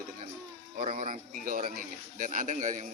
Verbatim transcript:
dengan orang-orang tiga orang ini, dan ada nggak yang